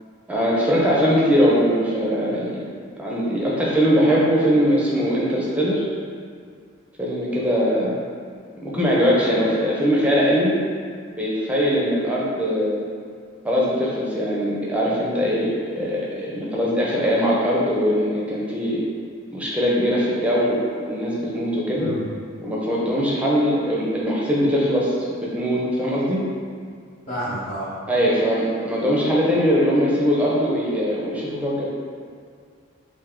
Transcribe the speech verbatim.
آه، اتفرجت على افلام كتير عموما. ف يعني عندي اكتر فيلم بحبه فيلم اسمه انترستيلر. فيلم كده ممكن ما يعجبكش، يعني فيلم خيال علمي. بيتخيل ان الارض خلاص بتخلص، يعني عارف انت ايه، آه، ان خلاص دي اخر ايام على الارض، وان كان في مشكله كبيره في الجو والناس بتموت وكده، وما فضلهمش حل. المحاصيل بتخلص بتموت، فاهم قصدي؟ فاهمك اه. ايوه، فما عندهمش حل تاني غير ان هم يسيبوا الارض وي- ويشوفوا كوكب.